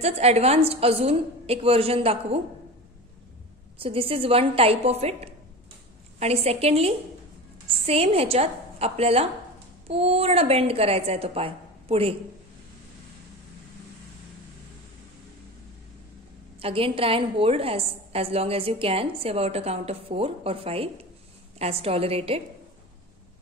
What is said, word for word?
त्याचंच ॲडव्हान्स्ड अजून एक व्हर्जन दाखवू. So this is one type of it. आणि सेकंडली सेम ह्याच्यात आपल्याला पूर्ण बेंड करायचा आहे तो पाय पुढे. Again, try and hold as, as long as you can, say about a count of four or five as tolerated.